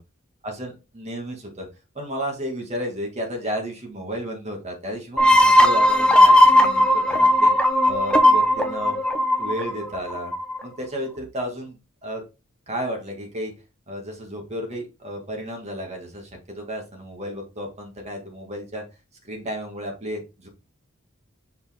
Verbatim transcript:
असं नेहमीच होतं. पण मला असं एक विचारायचं आहे, की आता ज्या दिवशी मोबाईल बंद होता, त्या दिवशी मग घरातलं वातावरण काय असतं? नेमकं घरातले अ, व्यक्तींना वेळ देता आला. मग त्याच्या व्यतिरिक्त अजून अ, काय वाटलं, की काही अ, जसं झोपेवर काही अ, परिणाम झाला का? जसं शक्यतो काय असतं ना, मोबाईल बघतो आपण तर काय ते मोबाईलच्या स्क्रीन टाईमामुळे आपले झोप